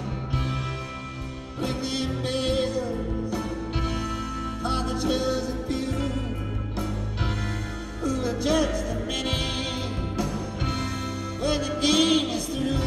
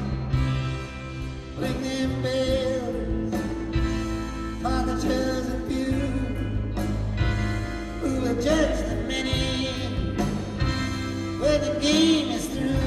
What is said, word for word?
ringing bells are the chosen few who will judge the many when the game is through.